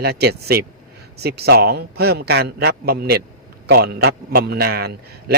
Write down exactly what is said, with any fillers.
ละเจ็ดสิบ สิบสองเพิ่มการรับบำเหน็จก่อนรับบำนาญและ